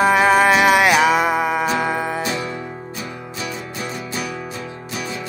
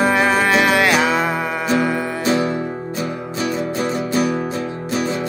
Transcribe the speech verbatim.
(no speech)